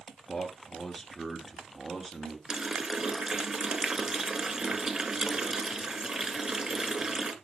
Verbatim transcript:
pause, turd to pause, and we'll